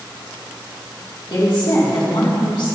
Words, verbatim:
It is said that one hundred